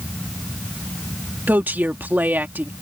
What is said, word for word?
Go to your play acting.